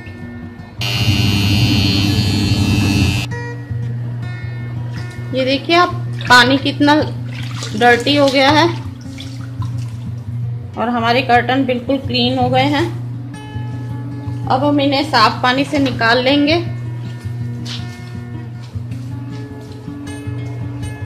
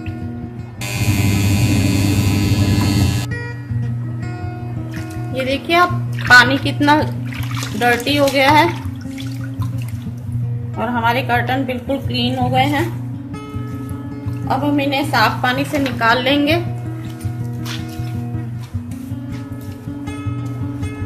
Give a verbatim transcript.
ये देखिए आप, पानी कितना डर्टी हो गया है और हमारे कर्टन बिल्कुल क्लीन हो गए हैं। अब हम इन्हें साफ पानी से निकाल लेंगे।